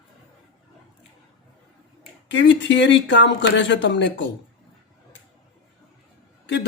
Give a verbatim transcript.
કેવી થિયરી કામ કરે છે તમને કહું કે